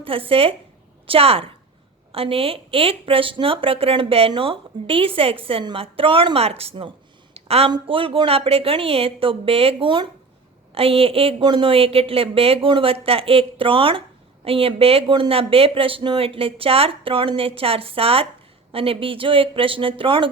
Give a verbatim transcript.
થશે ચાર અને એક પ્રશ્ન પ્રકરણ બેનો ડી સેક્શનમાં ત્રણ માર્ક્સનો. આમ કુલ ગુણ આપણે ગણીએ તો બે ગુણ, અહીંયા એક ગુણનો એક એટલે બે ગુણ વત્તા એક ત્રણ, અહીંયા બે ગુણના બે પ્રશ્નો એટલે ચાર, ત્રણ ને ચાર સાત અને બીજો એક પ્રશ્ન ત્રણ